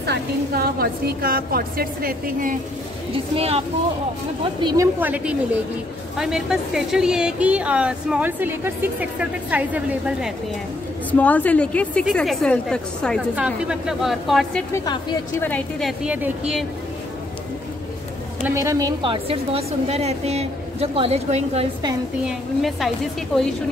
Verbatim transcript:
Satin का, hosiery का corsets रहते हैं जिसमें आपको बहुत प्रीमियम क्वालिटी मिलेगी। और मेरे पास स्पेशल ये है कि स्मॉल से लेकर सिक्स एक्सएल तक साइज अवेलेबल रहते हैं। स्मॉल से लेकर सिक्स एक्सएल तक साइज काफी मतलब और कॉर्सेट में काफी अच्छी वैरायटी रहती है। देखिए मतलब मेरा मेन कॉर्सेट्स बहुत सुंदर रहते हैं जो कॉलेज गोइंग गर्ल्स पहनती हैं, इनमें साइजेस की कोई इशू नहीं।